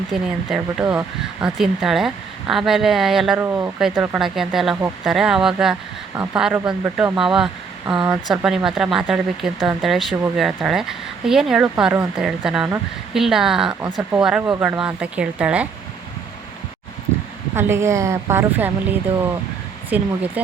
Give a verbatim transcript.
ತಿಂತೀನಿ ಅಂತ ಹೇಳ್ಬಿಟ್ಟು ತಿಂತಾಳೆ. ಆಮೇಲೆ ಎಲ್ಲರೂ ಕೈ ತೊಳ್ಕೊಳಕ್ಕೆ ಅಂತ ಎಲ್ಲ ಹೋಗ್ತಾರೆ. ಆವಾಗ ಪಾರು ಬಂದುಬಿಟ್ಟು ಮಾವ ಸ್ವಲ್ಪ ನಿಮ್ಮ ಹತ್ರ ಮಾತಾಡಬೇಕಿತ್ತು ಅಂತೇಳಿ ಶಿವುಗೆ ಹೇಳ್ತಾಳೆ. ಏನು ಹೇಳು ಪಾರು ಅಂತ ಹೇಳ್ತಾನೆ ಅವನು. ಇಲ್ಲ ಒಂದು ಸ್ವಲ್ಪ ಹೊರಗೆ ಹೋಗೋಣವಾ ಅಂತ ಕೇಳ್ತಾಳೆ. ಅಲ್ಲಿಗೆ ಪಾರು ಫ್ಯಾಮಿಲಿದು ಸೀನ್ ಮುಗಿತೆ.